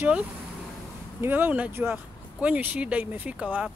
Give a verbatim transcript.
Ni wewe unajua kwenye shida imefika wapi.